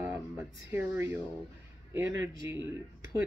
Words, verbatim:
uh, material energy put